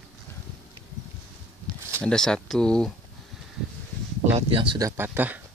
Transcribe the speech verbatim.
Ada satu lot yang sudah patah.